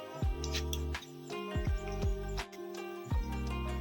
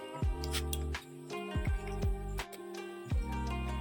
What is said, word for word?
(no speech)